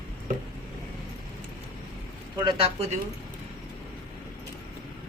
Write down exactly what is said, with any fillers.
थोडं तापू देऊ.